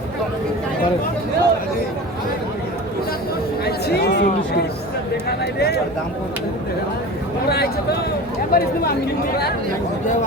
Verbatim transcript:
দাম